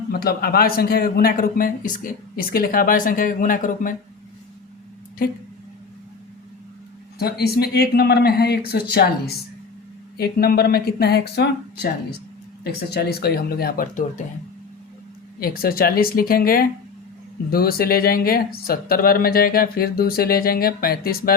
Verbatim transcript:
मतलब अभाज्य संख्या के गुना के रूप में, इसके इसके लिखा अभाज्य संख्या के गुना के रूप में। ठीक, तो इसमें एक नंबर में है एक सौ चालीस, एक नंबर में कितना है एक सौ चालीस। एक सौ चालीस को ही हम लोग यहाँ पर तोड़ते हैं। एक सौ चालीस लिखेंगे, दो से ले जाएंगे सत्तर बार में जाएगा, फिर दो से ले जाएंगे पैंतीस बार